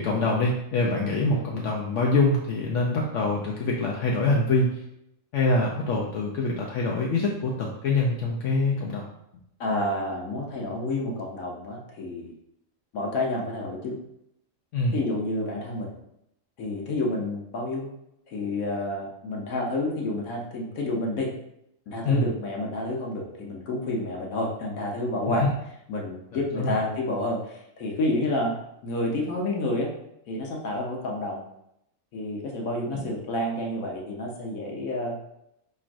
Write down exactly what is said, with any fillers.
Cộng đồng đi, ờ, bạn nghĩ một cộng đồng bao dung thì nên bắt đầu từ cái việc là thay đổi hành vi, hay là bắt đầu từ cái việc là thay đổi ý thức của từng cá nhân trong cái cộng đồng? À, muốn thay đổi nguyên một cộng đồng á, thì mỗi cá nhân phải thay đổi trước. Ừm, Thí dụ như bản thân mình, thì thí dụ mình bao dung thì, ờ, mình tha thứ, thí dụ mình tha thí thí dụ mình đi, mình tha thứ ừm, được, mẹ mình tha thứ không được thì mình cũng vì mẹ mình thôi, nên tha thứ bỏ ừm qua, hứm, mình giúp người đúng rồi, ta tiến bộ hơn. Thì ví dụ như là người tiến hóa với người á, thì nó sẽ tạo ra một cái cộng đồng, thì cái sự bao dung nó sẽ ừm, được lan ra như vậy thì nó sẽ dễ, ơ